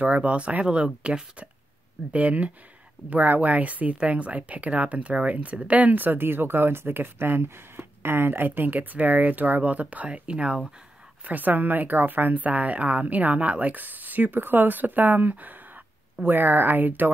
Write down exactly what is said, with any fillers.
adorable. So I have a little gift bin where, where I see things, I pick it up and throw it into the bin. So these will go into the gift bin. And I think it's very adorable to put, you know, for some of my girlfriends that, um, you know, I'm not like super close with them, where I don't